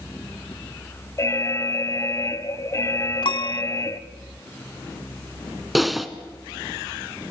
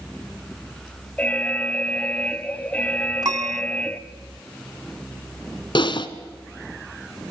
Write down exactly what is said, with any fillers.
(no speech)